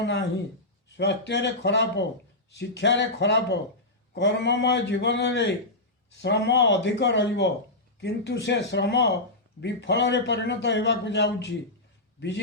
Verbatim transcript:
ନାହିଁ। ସ୍ୱାସ୍ଥ୍ୟରେ ଖରାପ, ଶିକ୍ଷାରେ ଖରାପ, କର୍ମମୟ ଜୀବନରେ ଶ୍ରମ ଅଧିକ ରହିବ, କିନ୍ତୁ ସେ ଶ୍ରମ ବିଫଳରେ ପରିଣତ ହେବାକୁ ଯାଉଛି।